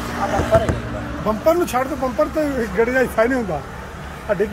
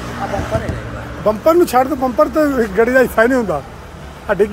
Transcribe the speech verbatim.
ਆ ਬੰਪਰ ਹੈ ਬੰਪਰ ਨੂੰ ਛੱਡ ਦੋ ਬੰਪਰ ਤੇ ਗੱਡੀ ਦਾ ਹਿੱਸਾ ਨਹੀਂ ਹੁੰਦਾ।